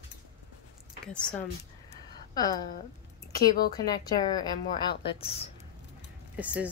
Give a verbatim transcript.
Got some uh, cable connector and more outlets. This is